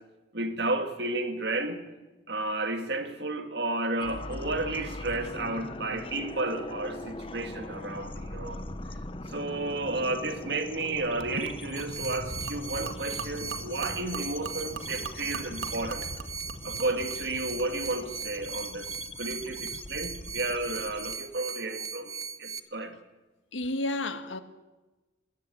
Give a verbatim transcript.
without feeling drained, uh, resentful, or uh, overly stressed out by people or situation around you. So uh, this made me uh, really curious to ask you one question: why is emotion safety is important? According to you, what do you want to say on this? Could you please explain? We are uh, looking forward to hearing from you. Yes, go ahead. Yeah,